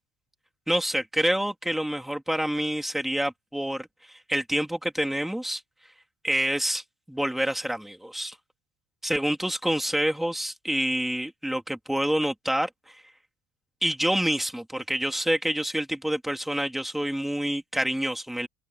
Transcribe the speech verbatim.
No sé, creo que lo mejor para mí sería por el tiempo que tenemos es volver a ser amigos. Según tus consejos y lo que puedo notar, y yo mismo, porque yo sé que yo soy el tipo de persona, yo soy muy cariñoso,